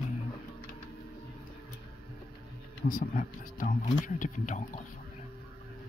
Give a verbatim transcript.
What's up with this dongle? Let me try a different dongle for a minute.